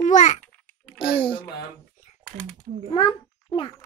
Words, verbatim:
What? Mom. Mom, no.